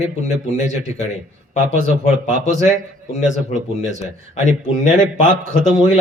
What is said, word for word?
पुण्य पुण्याच्या ठिकाणी, पापाचं फळ पापच आहे, पुण्याचं फळ पुण्याचं आहे. आणि पुण्याने पाप खतम होईल